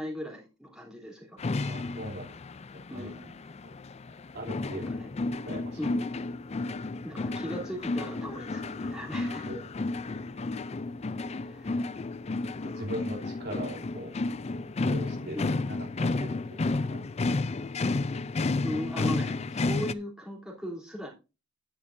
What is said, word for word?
ないぐらいの感じですよ。あるっていうかね、羨ましい。だから気がついてたら倒れてたんだよね。自分の力をこうしてるんだな。うん、あのね、そういう感覚すら